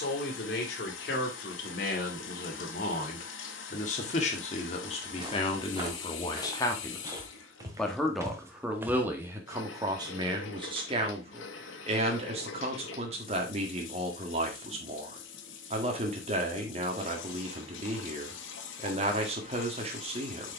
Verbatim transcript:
solely the nature and character of the man that was in her mind, and the sufficiency that was to be found in them for a wife's happiness. But her daughter, her Lily, had come across a man who was a scoundrel, and as the consequence of that meeting, all her life was marred. I love him today, now that I believe him to be here, and that I suppose I shall see him.